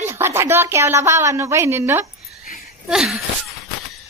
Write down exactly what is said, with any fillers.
होता डोक्यावला भावांनो बहिणींनो.